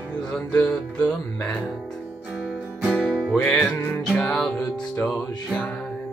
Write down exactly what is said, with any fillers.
Under the mat when childhood stars shine.